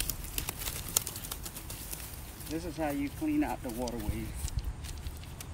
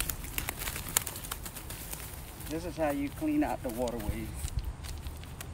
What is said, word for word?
This is how you clean out the waterways.